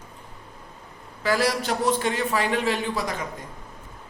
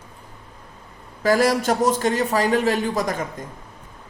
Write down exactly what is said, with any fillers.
पहले हम सपोज करिए फाइनल वैल्यू पता करते हैं।